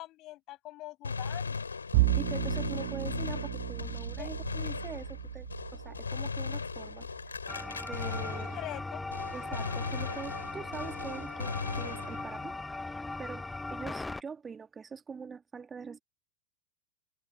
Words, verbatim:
también está como dudando. Y que entonces tú no puedes decir nada porque como no una gente te dice eso, tú te, o sea, es como que una forma de... Secreto. Exacto, como que tú sabes quién, quién, quién es él para ti. Pero ellos, yo opino que eso es como una falta de respeto